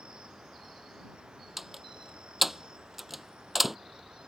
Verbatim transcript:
(no speech)